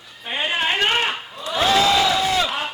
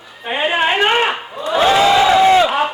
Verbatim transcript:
तयारी आहे ना?